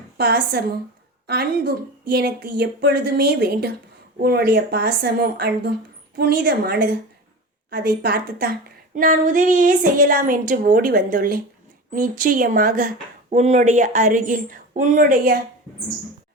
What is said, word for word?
பாசமும் அன்பும் எனக்கு எப்பொழுதுமே வேண்டும். உன்னுடைய பாசமும் அன்பும் புனிதமானது. அதை பார்த்துத்தான் நான் உதவியே செய்யலாம் என்று ஓடி வந்துள்ளேன். நிச்சயமாக உன்னுடைய அருகில் உன்னுடைய